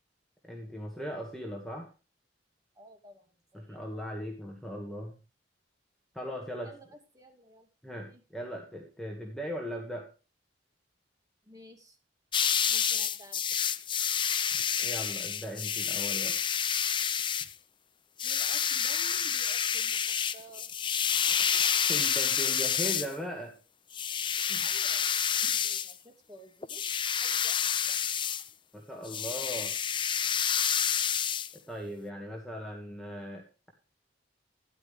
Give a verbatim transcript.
انتي مصرية أصيلة صح؟ اه طبعا ما ازاي شاء الله عليك، ما شاء الله. خلاص يلا تس... يلا بس يلا يلا. ها ماشي. يلا ت... ت... تبدأي ولا أبدأ؟ ماشي. ممكن ابدا أنا. يلا ابدأ انتي الأول يلا. ليه القطر دايما بيقف في المحطة؟ انت انت مجهزة بقى. ايوه عندي هكات فوازير. ابدا احلها. ما شاء الله. طيب يعني مثلا،